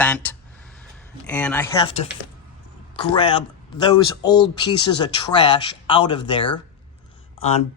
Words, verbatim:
bent. And I have to grab those old pieces of trash out of there on